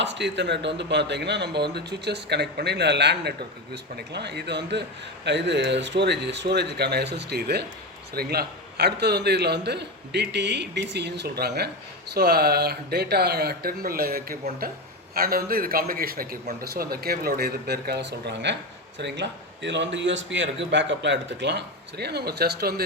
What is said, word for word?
Fast ethernet வந்து பார்த்திங்கன்னா நம்ம வந்து சுவிச்சஸ் கனெக்ட் பண்ணி லேண்ட் நெட்வொர்க்கு யூஸ் பண்ணிக்கலாம். இது வந்து இது ஸ்டோரேஜ் ஸ்டோரேஜுக்கான எஸ்எஸ்டி இது, சரிங்களா. அடுத்தது வந்து இதில் வந்து டிடிஇ டிசிஇன்னு சொல்கிறாங்க. So data terminal equipment and வந்து இது கம்யூனிகேஷன் எக்யூப்மெண்ட்டு. ஸோ அந்த கேபிளோட இது பேருக்காக சொல்கிறாங்க, சரிங்களா. இதில் வந்து யூஎஸ்பியும் இருக்குது, பேக்கப்லாம் எடுத்துக்கலாம், சரியா. நம்ம ஜஸ்ட் வந்து